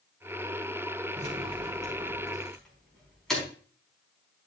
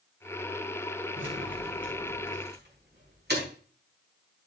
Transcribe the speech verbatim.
(no speech)